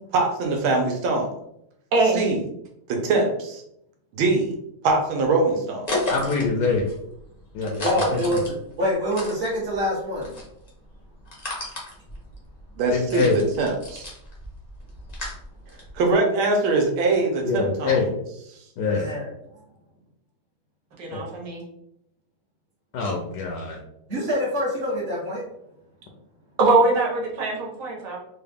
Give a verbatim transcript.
Pops in the Family Stone. A. C. The Temps. D. Pops in the Rolling Stone. I believe it's A. Yeah. Oh, it was, wait, what was the second to last one? That's C. The Temps. Correct answer is A. The Temp Tones. Yeah. Get off of me. Oh God. You said it first. You don't get that point. Well, we're not really playing for points, huh?